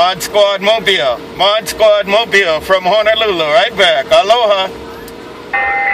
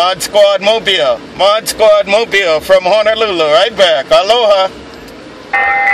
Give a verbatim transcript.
Mod Squad Mobile. Mod Squad Mobile from Honolulu. Right back. Aloha.